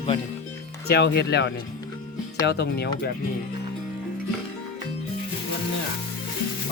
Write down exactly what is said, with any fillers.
บ่นี่แจ่วเฮ็ดแล้วนี่แจ่วตรงเหนียวแบบนี้มันเนื้อ